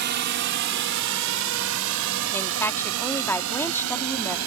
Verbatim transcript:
Manufactured only by Blanche W. Metal.